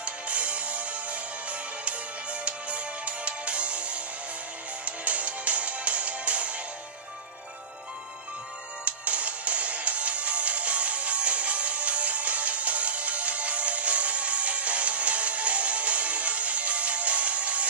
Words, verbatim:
(no speech)